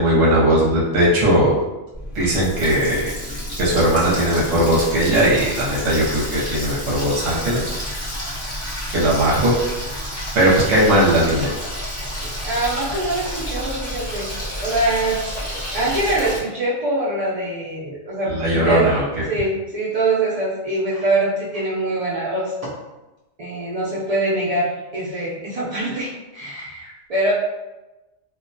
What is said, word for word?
muy buena voz. De, de hecho, dicen que, que su hermana tiene mejor voz que ella y la neta yo creo que tiene mejor voz Ángel que la Majo. Pero pues cae mal la niña. Ah, no, no la escuché, fíjate. O sea, Ángel la escuché por la de... O sea, la Llorona, ¿o qué? Sí, sí, todas esas. Y pues la verdad sí tiene muy buena voz. Eh, no se puede negar ese, esa parte. Pero